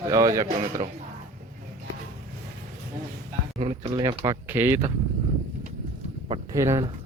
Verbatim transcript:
ਲਓ ਚੱਕੋ ਮਿੱਤਰੋ, ਹੁਣ ਚੱਲੇ ਆਪਾਂ ਖੇਤ ਪੱਠੇ ਲੈਣ।